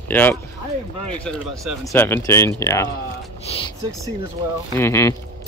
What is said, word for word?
Yep. I am very excited about seventeen. seventeen, yeah. Uh, sixteen as well. Mm-hmm.